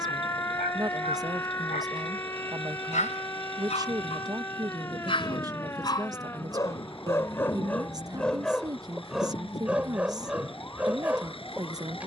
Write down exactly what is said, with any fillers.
not undeserved in his own, but my path, which showed him a dark beauty in the devotion of its master and its own. He must have been seeking for something else. A letter, for example.